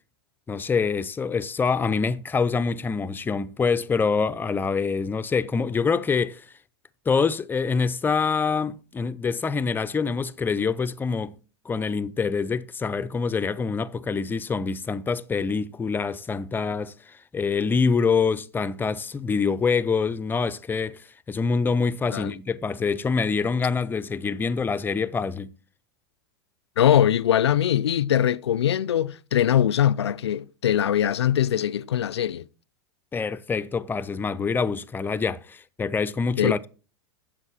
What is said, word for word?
No sé, esto, esto a, a mí me causa mucha emoción, pues, pero a la vez, no sé, como yo creo que todos eh, en esta, en- de esta generación hemos crecido pues como con el interés de saber cómo sería como un apocalipsis zombies, tantas películas, tantas eh, libros, tantas videojuegos, no, es que es un mundo muy Ah, fascinante, parce. De hecho, me dieron ganas de seguir viendo la serie, parce. no, igual a mí. Y te recomiendo Tren a Busan para que te la veas antes de seguir con la serie. Perfecto, parce, es más, voy a ir a buscarla ya. Te agradezco mucho la